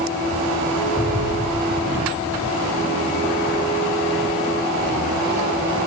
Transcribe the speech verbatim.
(no speech)